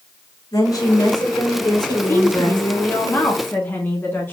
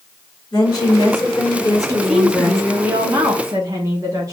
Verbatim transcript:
Then she messed them against the wind. "No," said Henny the Dutch